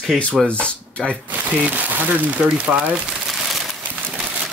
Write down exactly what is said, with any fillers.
case was, I paid one hundred thirty-five dollars.